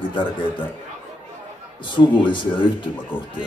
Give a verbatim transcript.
tärkeitä surullisia yhtymäkohtia.